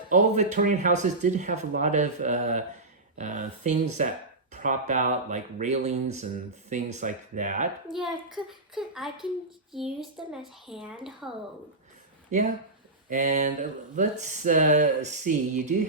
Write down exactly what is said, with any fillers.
Old Victorian houses did have a lot of uh, uh, things that prop out, like railings and things like that. Yeah, because I can use them as handholds. Yeah, and let's uh, see, you do